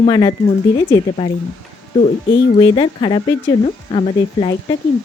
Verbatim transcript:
উমানাথ মন্দিরে যেতে পারিনি। তো এই ওয়েদার খারাপের জন্য আমাদের ফ্লাইটটা কিন্তু